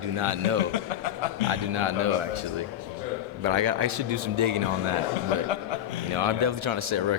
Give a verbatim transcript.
I do not know. I do not know, actually. But I got. I should do some digging on that. But, you know, I'm definitely trying to set records.